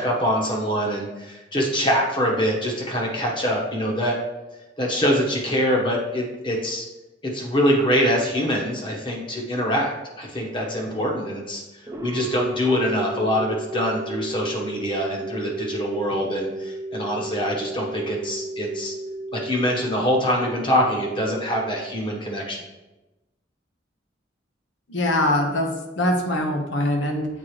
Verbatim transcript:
up on someone and just chat for a bit just to kind of catch up. You know, that that shows that you care, but it it's it's really great as humans, I think, to interact. I think that's important and it's we just don't do it enough. A lot of it's done through social media and through the digital world and and honestly, I just don't think it's it's like you mentioned the whole time we've been talking, it doesn't have that human connection. Yeah, that's that's my whole point, and